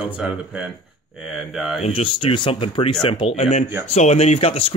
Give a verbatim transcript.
outside of the pen, and uh, and just do something pretty yeah, simple, and yeah, then yeah. so and then you've got the squeeze.